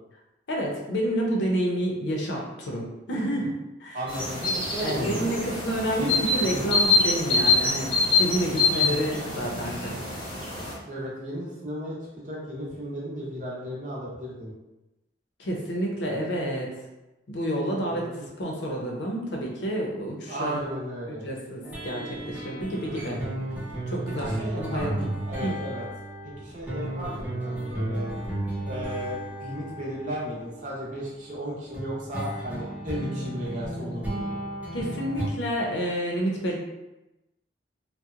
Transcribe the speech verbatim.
Evet, benimle bu deneyimi yaşa turu. Anladım. Peki şöyle Yani bir benimle kısmı önemli çünkü reklam benim yani. Hani kiminle gitmeleri zaten şey. evet, yeni sinemaya çıkacak yeni filmlerin de virallerini alabilirdin. Kesinlikle evet. Bu yolla davet Çünkü sponsor alırdım. Tabii ki uçuşa aynen öyle. ücretsiz gerçekleşirdi gibi gibi. Çok Peki güzel. şey Çok yapar hayal. mıydın? Hı. Evet, evet. Peki şey de yapar mıydın hani filme? Ee, limit belirler miydin? Sadece beş kişi, on kişi mi, yoksa hani elli kişi bile gelse olur muydu? Kesinlikle e, limit